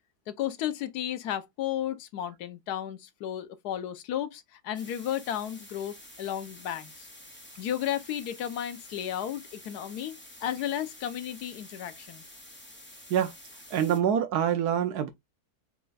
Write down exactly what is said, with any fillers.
The coastal cities have ports, mountain towns flow, follow slopes, and river towns grow along banks. Geography determines layout, economy, as well as community interaction. Yeah, and the more I learn ab-